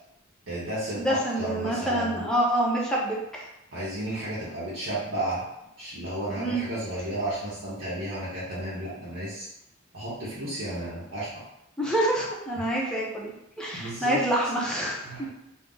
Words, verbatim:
دسم اكتر دسم مثلا، مثلا. اه اه مسبك. عايزين الحاجة تبقى بتشبع، مش اللي هو انا هاكل حاجة مم. صغيرة عشان استمتع بيها وانا كده تمام. لا، انا عايز احط فلوسي يعني اشبع. انا عايزه اكل، انا عايز لحمه. بالظبط.